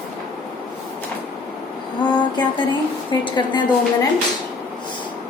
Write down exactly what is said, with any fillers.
हाँ क्या करें, वेट करते हैं दो मिनट।